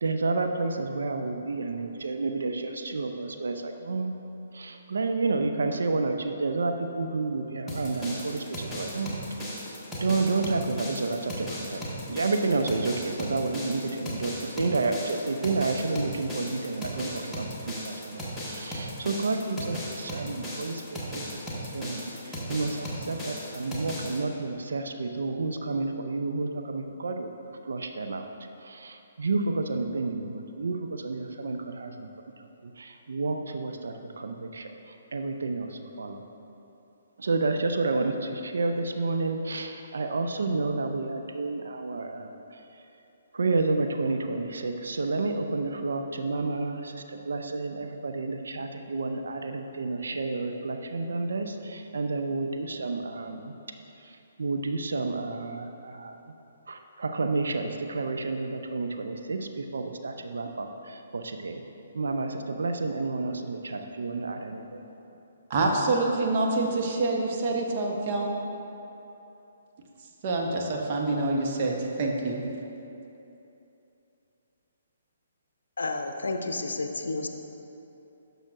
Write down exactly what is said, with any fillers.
There's other places where I will be, and it's just maybe there's just two of us, but it's like, mm, then you know you can say one or two. There's other people who will be around, and the Holy Spirit is like, mm, don't don't try to rise or that type of thing. Like, everything else was okay, but that wasn't something. The thing I actually, the thing I actually looking for is the I don't know. So God gives us this time, the Holy Spirit. You know, that one cannot be obsessed with oh, who's coming for you, who's not coming. God will flush them out. You focus on the thing you want. You focus on the assignment God has in front of you. Walk towards that with conviction. Everything else will follow. So that's just what I wanted to share this morning. I also know that we are doing our um, prayers over twenty twenty-six. So let me open the floor to Mama, Sister Blessing, everybody in the chat if you want to add anything or share your reflections on this, and then we'll do some um, we'll do some uh, proclamations, declarations over twenty twenty-six before we start to wrap up for today. Mama, Sister Blessing, anyone else in the chat if you want to add anything? Absolutely nothing to share. You've said it all, girl. So I'm just affirming all you said. Thank you. Uh, thank you, Sister T.